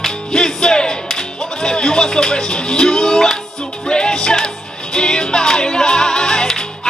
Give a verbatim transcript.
He said, one more time, you are so precious. You are so precious in my life.